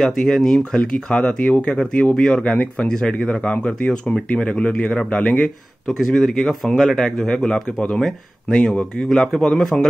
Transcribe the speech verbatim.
आती है, नीम खल की खाद आती है, वो क्या करती है, वो भी ऑर्गेनिक फंजीसाइड की तरह काम करती है। उसको मिट्टी में रेगुलरली अगर आप डालेंगे तो किसी भी तरीके का फंगल अटैक जो है गुलाब के पौधों में नहीं होगा, क्योंकि गुलाब के पौधों में फंगल